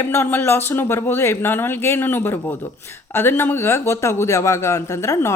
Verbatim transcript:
Abnormal ಲಾಸನ್ನು ಬರ್ಬೋದು, abnormal ಗೇನನ್ನು ಬರ್ಬೋದು. ಅದನ್ನು ನಮಗೆ ಗೊತ್ತಾಗೋದು ಯಾವಾಗ ಅಂತಂದ್ರೆ